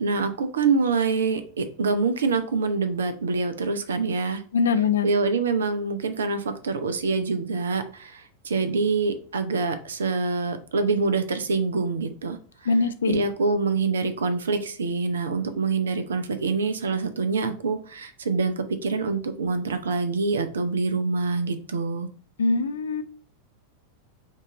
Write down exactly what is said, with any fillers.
Nah, aku kan mulai i nggak mungkin aku mendebat beliau terus kan ya. Benar benar. Beliau ini memang mungkin karena faktor usia juga, jadi agak se lebih mudah tersinggung gitu. Benar Jadi sih. aku menghindari konflik sih. Nah, untuk menghindari konflik ini salah satunya aku sedang kepikiran untuk ngontrak lagi atau beli rumah gitu. Mmm.